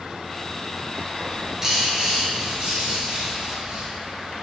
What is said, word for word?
(no speech)